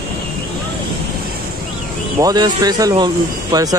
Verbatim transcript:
बहुत स्पेशल हो पर्सन